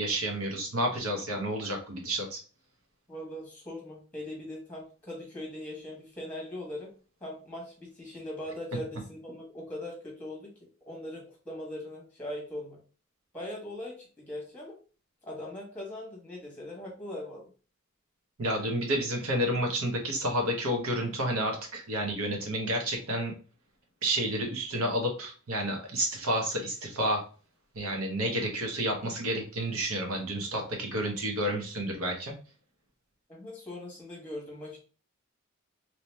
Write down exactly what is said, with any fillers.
yaşayamıyoruz. Ne yapacağız ya? Ne olacak bu gidişat? Valla sorma. Hele bir de tam Kadıköy'de yaşayan bir Fenerli olarak tam maç bitişinde Bağdat Caddesi'nde olmak o kadar kötü oldu ki onların kutlamalarına şahit olmak. Bayağı da olay çıktı gerçi ama adamlar kazandı. Ne deseler haklılar valla. Ya dün bir de bizim Fener'in maçındaki sahadaki o görüntü hani artık yani yönetimin gerçekten bir şeyleri üstüne alıp yani istifası istifa yani ne gerekiyorsa yapması gerektiğini düşünüyorum. Hani dün stat'taki görüntüyü görmüşsündür belki. Ama sonrasında gördüm maç